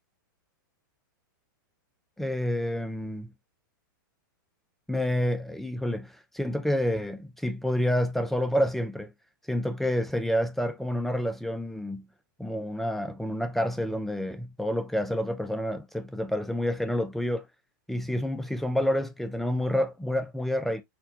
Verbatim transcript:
Em, me, híjole, siento que sí podría estar solo para siempre. Siento que sería estar como en una relación, como una, como en una cárcel donde todo lo que hace la otra persona se, pues, se parece muy ajeno a lo tuyo. Y si, es un, si son valores que tenemos muy, ra- muy, muy arraigados